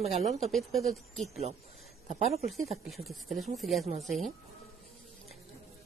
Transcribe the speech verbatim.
μεγαλώνω το επίπεδο του κύκλου. Θα πάρω κλωστή, θα κλείσω τις τρεις μου θηλιές μαζί.